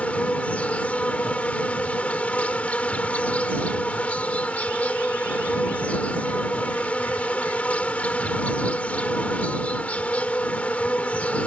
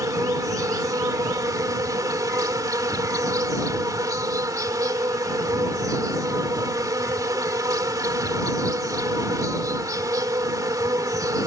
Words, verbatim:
(no speech)